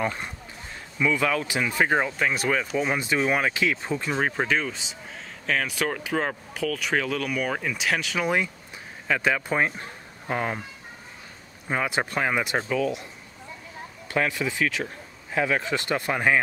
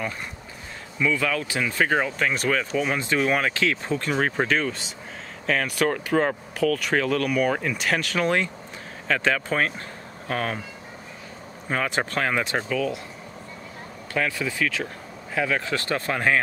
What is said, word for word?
move out and figure out things with. What ones do we want to keep? Who can reproduce? And sort through our poultry a little more intentionally at that point. Um, you know, that's our plan, that's our goal. Plan for the future. Have extra stuff on hand.